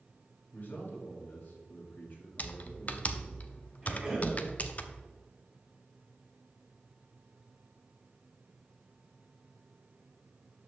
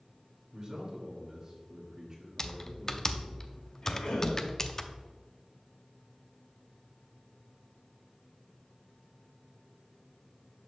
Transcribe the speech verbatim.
The result of all this for the creature, however, was evil.